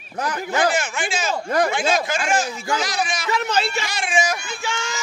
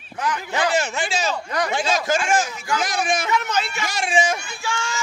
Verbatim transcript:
Right now, right now, right now, cut it out. Cut him out. He got it out.